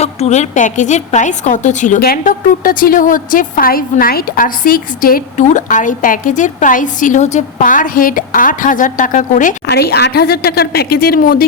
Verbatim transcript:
ট্যুরের প্যাকেজের প্রাইস কত ছিল। গ্যাংটক ট্যুরটা ছিল হচ্ছে ফাইভ নাইট আর সিক্স ডে ট্যুর, আর এই প্যাকেজের প্রাইস ছিল হচ্ছে পার হেড আট হাজার টাকা করে। আর এই আট হাজার টাকার প্যাকেজের মধ্যে